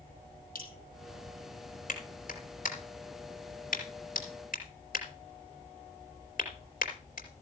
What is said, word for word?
(no speech)